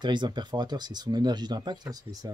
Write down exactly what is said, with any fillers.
atterrissent dans le perforateur, c'est son énergie d'impact, c'est ça.